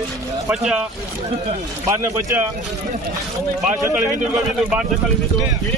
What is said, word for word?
પચાસ બાર ને પચાસ બાર છેતાલીસ વિંદુર વિંદુર બાર છેતાલીસ વિંદુર